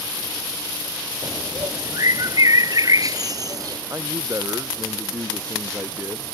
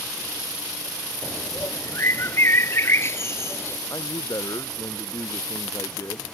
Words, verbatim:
I knew better than to do the things I did.